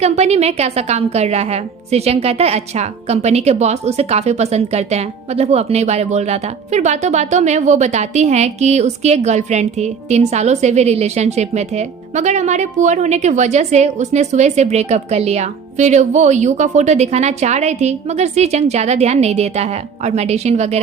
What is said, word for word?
Company में कैसा काम कर रहा है। शिचंग कहता है अच्छा। कंपनी के बॉस उसे काफी पसंद करते हैं, मतलब वो अपने बारे में बोल रहा था। फिर बातों बातों में वो बताती है कि उसकी एक गर्लफ्रेंड थी, तीन सालों से वे रिलेशनशिप में थे, मगर हमारे पुअर होने की वजह से उसने सुबह से ब्रेकअप कर लिया। फिर वो यू का फोटो दिखाना चाह रही थी, मगर शिचंग ज्यादा ध्यान नहीं देता है और मेडिसिन वगैरह